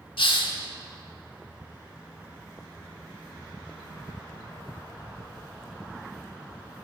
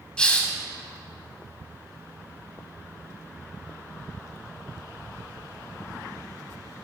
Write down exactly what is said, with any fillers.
(no speech)